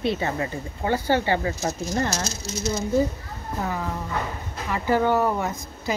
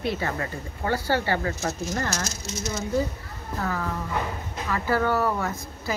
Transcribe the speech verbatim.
Tea tablet. இது cholesterol tablet பார்த்திங்கன்னா இது வந்து அட்டரோவாஸ்டைன்